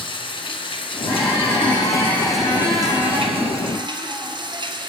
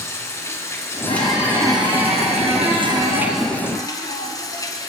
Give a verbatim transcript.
(no speech)